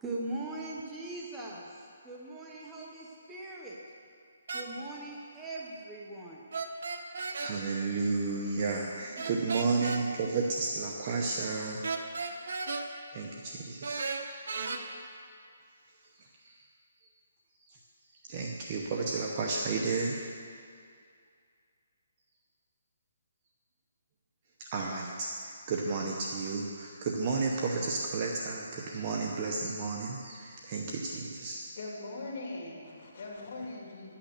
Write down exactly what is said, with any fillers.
Good morning, Jesus. Good morning, Holy Spirit. Good morning, everyone. Hallelujah. Good morning, Prophetess Laquasha. Thank you, Jesus. Thank you, Prophetess Laquasha. Are you there? All right. Good morning to you. Good morning, Prophetess Coletta. Good morning, blessed morning. Thank you, Jesus. Good morning. Good morning, Jesus.